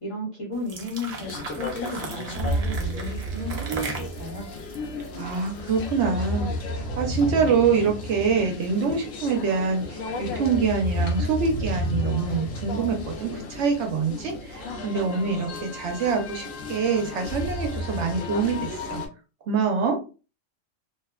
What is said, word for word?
이런 기본 이미는 잘 느껴지지 않을까라는 의문이 드는 경우가 있어요. 아, 그렇구나. 아, 진짜로 이렇게 냉동식품에 대한 유통기한이랑 소비기한이 너무 궁금했거든. 그 차이가 뭔지? 근데 오늘 이렇게 자세하고 쉽게 잘 설명해줘서 많이 도움이 됐어. 고마워.